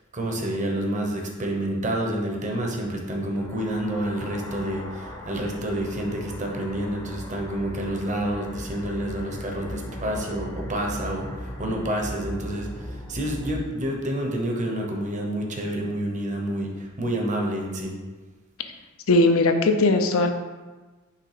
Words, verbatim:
¿cómo se diría? Los más experimentados en el tema siempre están como cuidando al resto de, al resto de gente que está aprendiendo, entonces están como que a los lados diciéndoles a los carros despacio, o pasa, o, o no pases. Entonces sí, yo, yo tengo entendido que es una comunidad muy chévere, muy unida, muy, muy amable en sí. Sí, mira que tienes toda